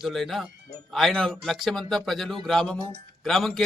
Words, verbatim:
ఆయన లక్ష్యమంతా ప్రజలు గ్రామము గ్రామం